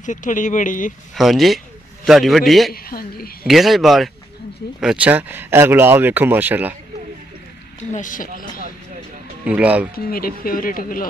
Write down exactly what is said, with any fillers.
थोड़ी बड़ी है। हाँ जी ਤੁਹਾਡੀ ਵੱਡੀ ਹੈ। ਹਾਂਜੀ ਗਏ ਸਾਈ ਬਾਹਰ। ਹਾਂਜੀ ਅੱਛਾ ਇਹ ਗੁਲਾਬ ਵੇਖੋ ਮਾਸ਼ਾਅੱਲਾ ਮਾਸ਼ਾਅੱਲਾ ਗੁਲਾਬ ਮੇਰੇ ਫੇਵरेट गुलाब